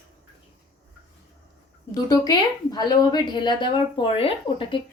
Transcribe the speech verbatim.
দুটোকে ভালোভাবে ঢেলা দেওয়ার পরে ওটাকে